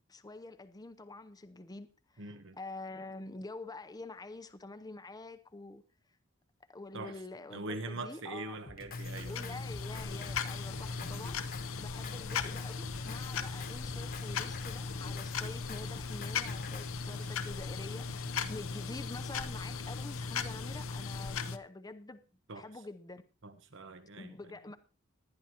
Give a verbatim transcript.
شويه القديم طبعا مش الجديد. مم. آم، جو بقى ايه، انا عايش وتملي معاك و... وال... تحفة. وال... والقصه ويهمك دي. في ايه اه والحاجات دي، ايوه. يا يا يا ايوه تحفه طبعا. بحب الجزء ده قوي، مع بقى ايه شويه فيروز كده، على شويه ميادة الحناوي، على شويه وردة الجزائريه. من الجديد مثلا معاك قوي حمزه نمره، انا ب- بجد بحبه تحفة جدا. تحفة، ايوه ايوه بج...